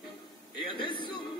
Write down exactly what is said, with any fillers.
E adesso